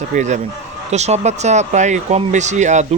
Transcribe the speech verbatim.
পেয়ে যাবেন। তো সব বাচ্চা প্রায় কম বেশি